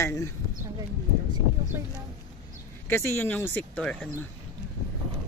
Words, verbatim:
Hanggang dito. Sige, okay lang. Kasi yun yung sector, ano.